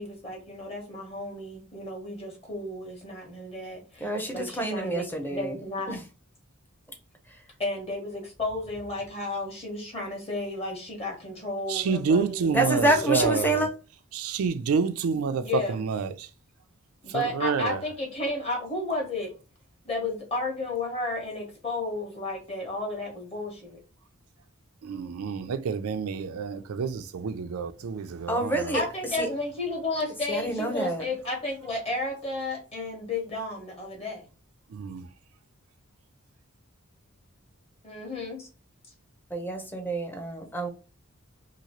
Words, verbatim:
He was like, you know, that's my homie. You know, we just cool. It's not none of that. Girl, she just claimed him yesterday. Not. And they was exposing, like, how she was trying to say, like, she got control. She do too much. That's exactly what she was saying. Like, she do too motherfucking yeah. much. But I, I think it came out. Who was it that was arguing with her and exposed, like, that all of that was bullshit? Mm-hmm. That could have been me, because uh, this was a week ago, two weeks ago. Oh, really? I think that's when she was on stage. See, I didn't know that. Stage, I think with Erica and Big Dom the other day. Mm. Mm-hmm. But yesterday, um, I